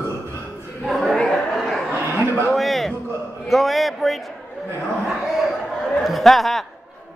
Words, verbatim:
Go ahead. Go ahead, preach. Now.